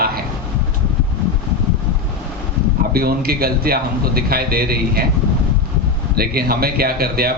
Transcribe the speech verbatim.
है। अभी उनकी गलतियां हमको दिखाई दे रही हैं, लेकिन हमें क्या कर दिया,